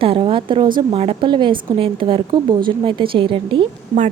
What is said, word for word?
తర్వాత రోజు మడపలు వేసుకునేంత వరకు భోజనం అయితే చేయరండి. మడ